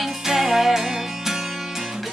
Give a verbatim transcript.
fair.